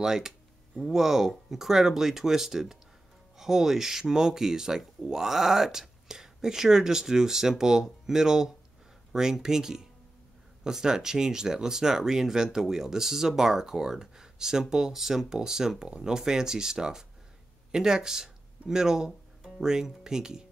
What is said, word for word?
Like, whoa, incredibly twisted. Holy schmokies, like, what? Make sure just to do simple middle ring pinky. Let's not change that. Let's not reinvent the wheel. This is a bar chord. Simple, simple, simple. No fancy stuff. Index, middle, ring, pinky.